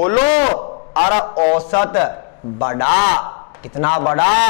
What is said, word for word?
बोलो, और औसत बड़ा, कितना बड़ा?